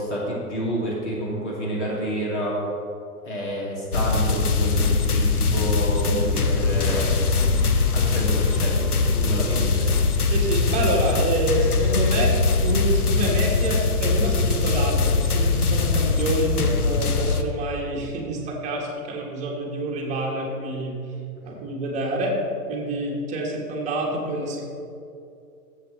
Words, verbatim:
stati in più perché comunque a fine carriera è stato tipo per al cento per cento sulla vita. Sì, sì, allora secondo me una vecchia è una titolata, sono campioni che non possono mai distaccarsi perché hanno bisogno di un rivale a cui, a cui vedere, quindi Chelsea è andato, poi la